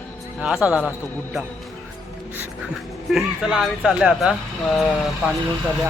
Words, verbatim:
असा झाला असतो गुड्डा. चला आम्ही चालले आता पाणी घेऊन चालले